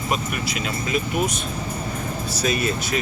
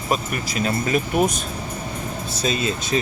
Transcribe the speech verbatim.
Підключенням Bluetooth. Все є.